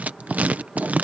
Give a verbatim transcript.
(no speech)